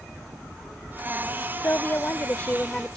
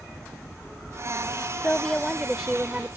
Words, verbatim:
Sylvia wondered if she would have a